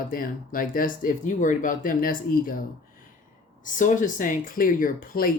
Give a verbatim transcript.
them. Like that's, if you worried about them, that's ego. Source is saying clear your plate